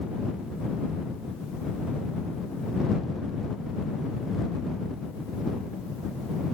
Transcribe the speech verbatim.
(no speech)